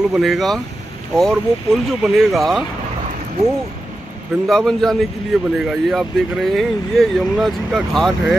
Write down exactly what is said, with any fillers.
बनेगा और वो पुल जो बनेगा वो वृंदावन जाने के लिए बनेगा। ये आप देख रहे हैं, ये यमुना जी का घाट है।